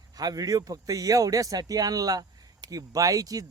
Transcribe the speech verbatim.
हा व्हिडिओ फक्त एवढ्यासाठी आणला की बाईची